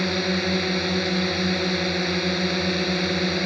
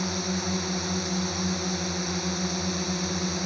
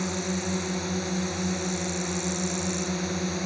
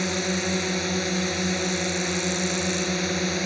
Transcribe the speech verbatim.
(no speech)